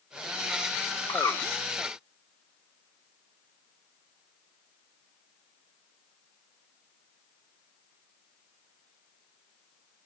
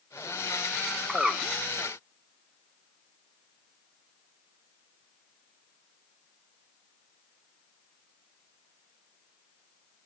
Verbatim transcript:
(no speech)